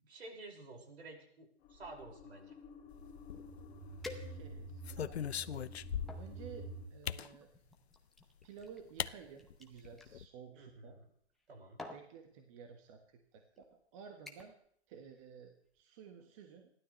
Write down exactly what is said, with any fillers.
Bir şey değilsiz olsun. Direkt sade olsun bence. Flipping a switch. Önce e, pilavı yıkayın bir güzel soğuk suda. Tamam. Bekletin bir yarım saat kırk dakika. Ardından e, suyunu süzün.